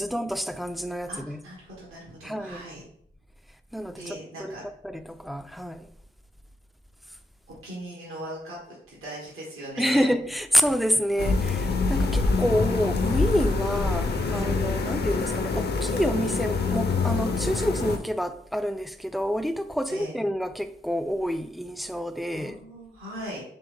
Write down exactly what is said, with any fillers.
ズドンとした感じのやつあ、で。なるほど、なるほど。はい。はい。なのでちょっで、となんか、取り買ったりとか、はい。お気に入りのワグカップって大事ですよね。そうですね。なんか結構、ウィーンは、あの、なんていうんですかね、大きいお店も、あの、中心地に行けばあるんですけど、割と個人ええ。店が結構多い印象で、ああ、はい。